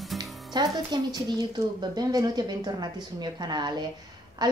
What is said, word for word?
Ciao a tutti amici di YouTube, benvenuti e bentornati sul mio canale.